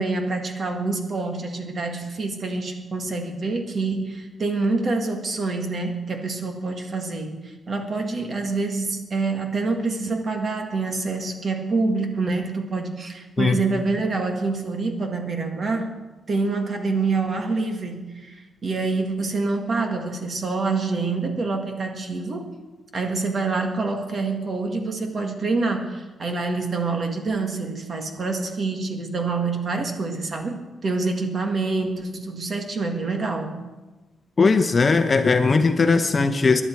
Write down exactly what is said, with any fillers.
a praticar algum esporte, atividade física, a gente consegue ver que tem muitas opções, né, que a pessoa pode fazer. Ela pode, às vezes, é, até não precisa pagar, tem acesso que é público, né, que tu pode... Por exemplo, é bem legal, aqui em Floripa, na Beira-Mar, tem uma academia ao ar livre. E aí você não paga, você só agenda pelo aplicativo, aí você vai lá, coloca o Q R Code e você pode treinar. Aí lá eles dão aula de dança, eles fazem crossfit, eles dão aula de várias coisas, sabe? Tem os equipamentos, tudo certinho, é bem legal. Pois é, é, é muito interessante esse